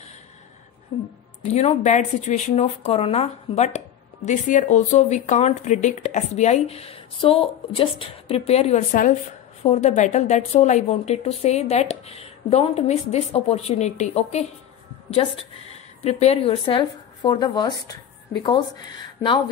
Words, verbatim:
you know bad situation of corona, but this year also we can't predict S B I, so just prepare yourself for the battle. That's all I wanted to say, that don't miss this opportunity. Okay, just prepare yourself for the worst, because now